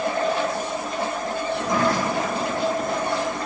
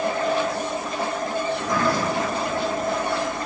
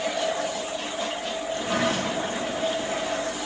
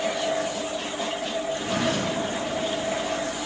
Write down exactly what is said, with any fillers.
(no speech)